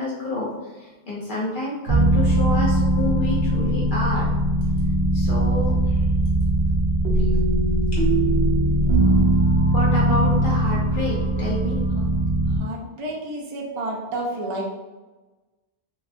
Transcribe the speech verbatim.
us grow and sometimes come to show us who we truly are. So, what about the heartbreak? Tell me. Heartbreak is a part of life